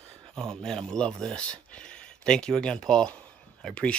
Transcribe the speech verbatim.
Oh man, I'm gonna love this. Thank you again, Paul. I appreciate it.